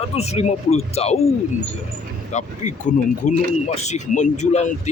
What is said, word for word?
seratus lima puluh tahun, tapi gunung-gunung masih menjulang